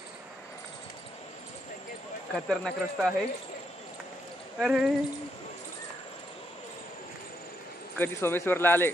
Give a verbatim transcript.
खतरनाक रस्ता आहे. अरे कधी सोमेश्वरला आले